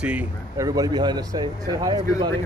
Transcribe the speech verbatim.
See everybody behind us. Say, say hi, everybody.